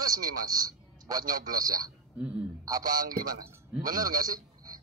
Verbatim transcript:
resmi mas buat nyoblos ya. Mm-mm. Apa gimana? Mm-mm. Bener nggak sih?